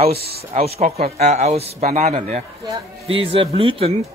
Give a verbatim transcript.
aus, aus, Kokos, äh, aus Bananen. Ja? Ja. Diese Blüten